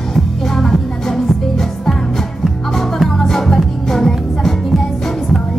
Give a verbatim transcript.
che la mattina già mi sveglio stanca, a volte da una sorta di indolenza, mi vesto, mi spoglio